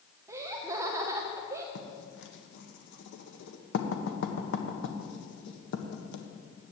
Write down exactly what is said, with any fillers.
(no speech)